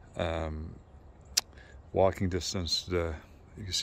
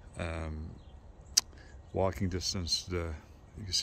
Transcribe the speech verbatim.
um, walking distance to the, you can see